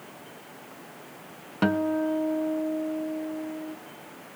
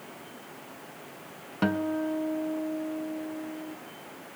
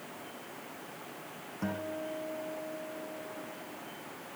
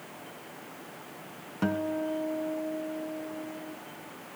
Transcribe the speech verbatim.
(no speech)